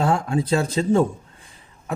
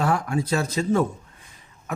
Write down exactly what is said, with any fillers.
दहा आणि चार छेद नऊ.